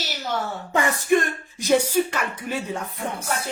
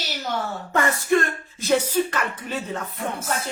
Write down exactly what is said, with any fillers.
Parce que j'ai su calculer de la France.